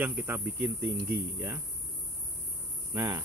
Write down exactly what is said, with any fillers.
yang kita bikin tinggi ya. Nah,